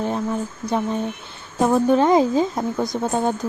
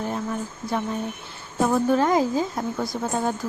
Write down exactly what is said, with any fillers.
আমার জামাই। তো বন্ধুরা এই যে আমি কচু পাতা